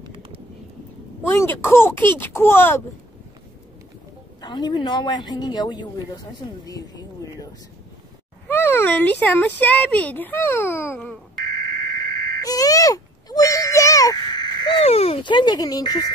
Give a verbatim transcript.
We're in the Cool Kids Club. I don't even know why I'm hanging out with you weirdos. I shouldn't be with you weirdos. Hmm, at least I'm a savage. Hmm. Eh, what is that? Hmm, sounds like an interesting.